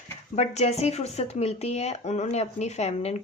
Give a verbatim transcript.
but जैसे ही फुर्सत मिलती है उन्होंने अपनी फेमिनिन